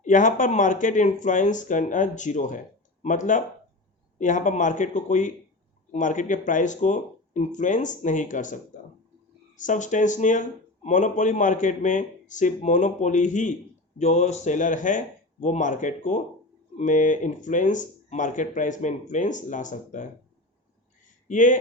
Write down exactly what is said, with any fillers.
यहाँ पर market influence करना जीरो है, मतलब यहाँ पर मार्केट को कोई मार्केट के प्राइस को इन्फ्लुएंस नहीं कर सकता। सब्सटेंशियल मोनोपोली मार्केट में सिर्फ मोनोपोली ही जो सेलर है वो मार्केट को में इन्फ्लुएंस मार्केट प्राइस में इन्फ्लुएंस ला सकता है। ये